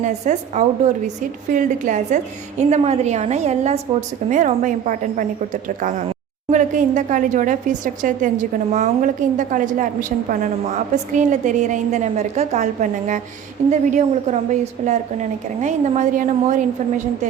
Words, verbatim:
NSS, outdoor visit, field classes இந்த மாதிரியான எல்லா ஸ்போர்ட்ஸுக்குமே ரொம்ப இம்பார்ட்டன்ட் பண்ணி கொடுத்துட்ருக்காங்க. உங்களுக்கு இந்த காலேஜோட ஃபீஸ் ஸ்ட்ரக்சர் தெரிஞ்சுக்கணுமா, உங்களுக்கு இந்த காலேஜில் அட்மிஷன் பண்ணணுமா, அப்போ ஸ்க்ரீனில் தெரிகிற இந்த நம்பருக்கு கால் பண்ணுங்கள். இந்த வீடியோ உங்களுக்கு ரொம்ப யூஸ்ஃபுல்லாக இருக்குன்னு நினைக்கிறேங்க. இந்த மாதிரியான மோர் இன்ஃபர்மேஷன் தெரி